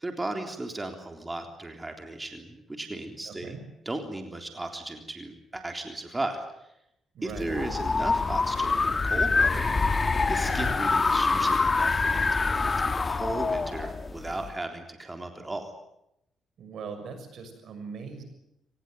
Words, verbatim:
Their body slows down a lot during hibernation, which means they Okay. don't need much oxygen to actually survive. If Right. there is enough oxygen in cold weather, the skin breathing is usually enough for them to make it through the whole winter without having to come up at all. Well, that's just amazing.